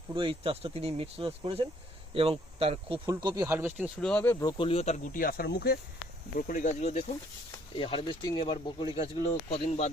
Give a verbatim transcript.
পুরো এই চাষটা তিনি মিক্স চাষ করেছেন এবং তার ফুলকপি হারভেস্টিং শুরু হবে। ব্রোকলিও তার গুটি আসার মুখে। ব্রোকলি গাছগুলো দেখুন, এই হারভেস্টিং এবার ব্রোকলি গাছগুলো কদিন বাদ